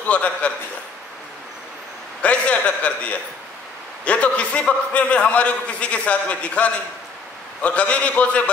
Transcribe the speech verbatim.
को अटक कर दिया। कैसे अटक कर दिया? ये तो किसी वक्त में हमारे को किसी के साथ में दिखा नहीं और कभी भी कोई से